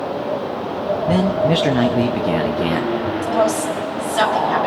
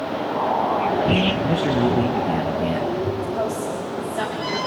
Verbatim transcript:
Mister Knightley began again. Suppose something happened.